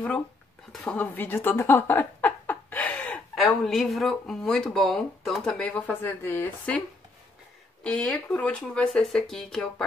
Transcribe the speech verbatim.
livro, eu tô falando vídeo toda hora. É um livro muito bom, então também vou fazer desse. E por último vai ser esse aqui, que é o